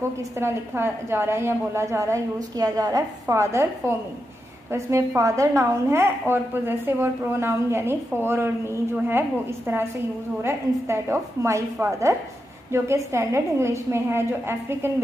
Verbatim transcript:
को किस तरह लिखा जा रहा है या बोला जा रहा है, यूज़ किया जा रहा है फादर फॉर मी। तो इसमें फादर नाउन है और पोजेसिव और प्रोनाउन यानी फॉर और मी जो है वो इस तरह से यूज़ हो रहा है इंस्टेड ऑफ माई फादर, जो कि स्टैंडर्ड इंग्लिश में है, जो अफ्रीकन